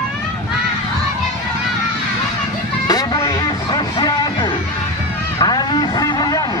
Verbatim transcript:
Ibu Iskusiati Ali Siliani